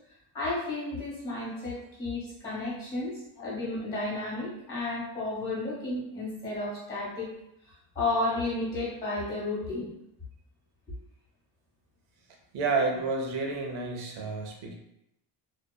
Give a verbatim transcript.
I feel this mindset keeps connections uh, dy- dynamic and forward looking instead of static or limited by the routine. Yeah, it was really nice uh, speaking.